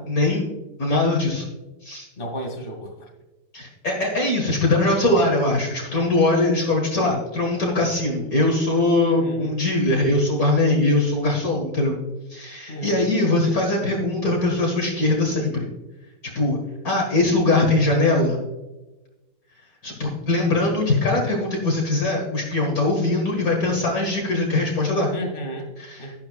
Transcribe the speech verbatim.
Nem nada disso. Não conheço o jogo. É, é, é isso, tipo, dá pra jogar no celular, eu acho. Tipo, todo mundo olha e descobre, tipo, sei lá, todo mundo tá no cassino. Eu sou hum. um dealer, eu sou o barman, eu sou o garçom, entendeu? Hum. E aí você faz a pergunta pra pessoa à sua esquerda sempre. Tipo, ah, esse lugar tem janela? Lembrando que cada pergunta que você fizer, o espião tá ouvindo e vai pensar nas dicas que a resposta dá. Uhum.